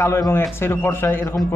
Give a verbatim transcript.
কালো এবং এক সাইডও ফর্সা এরকম